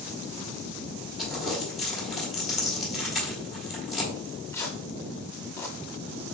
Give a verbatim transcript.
(no speech)